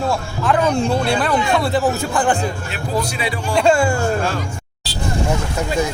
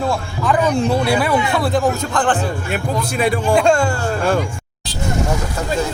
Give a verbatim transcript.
आरो न'नि माइ ओंखाम मोनजाबावोसो फाग्लासो एम्फौ फिसिनाय दङ।